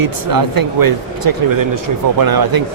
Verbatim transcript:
It's, I think, with particularly with Industry four point oh, I think